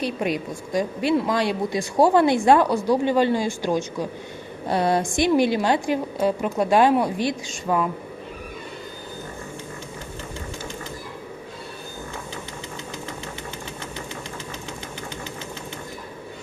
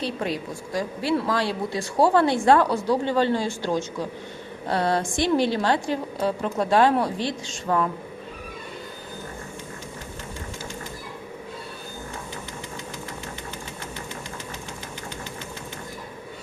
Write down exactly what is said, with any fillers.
Припуск. Він має бути схований за оздоблювальною строчкою. сім міліметрів прокладаємо від шва.